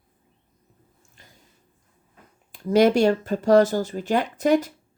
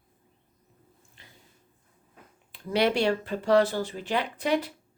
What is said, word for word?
Maybe a proposal's rejected.